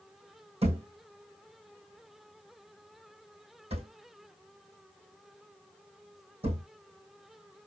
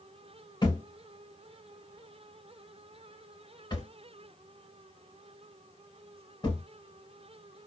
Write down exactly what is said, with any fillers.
(no speech)